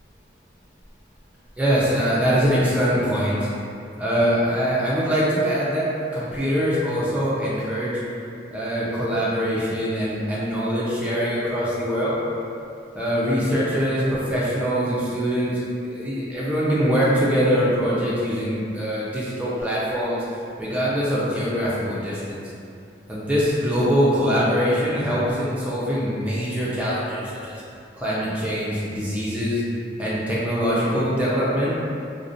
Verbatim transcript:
Yes, uh, that is an excellent point. Uh, I, I would like to add that computers also encourage uh, collaboration and, and knowledge sharing across the world. Uh, researchers, professionals, and students, e- everyone can work together on projects using uh, digital platforms, regardless of geographical distance. And this global collaboration helps in solving major challenges such as climate change, diseases, and technological development.